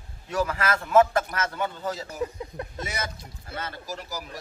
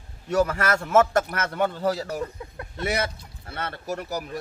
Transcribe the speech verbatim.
vô mà hai sầm mót tập hai sầm mót thôi vậy đồ liệt anh nào cô nó còn